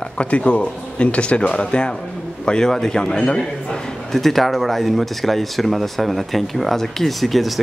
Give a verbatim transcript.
कतिको इन्ट्रेस्टेड भएर त्यहाँ भैरवादेखि आउनु होइन तपाईँ त्यति टाढोबाट आइदिनु भयो त्यसको लागि सुरुमा त सबैभन्दा थ्याङ्क यू। आज के सिकेँ जस्तो